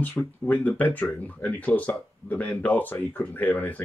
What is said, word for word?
Once we were in the bedroom and he closed that, the main door so you couldn't hear anything.